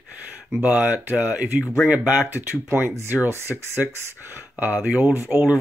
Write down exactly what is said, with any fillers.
But uh, if you bring it back to two point oh six six, uh, the old older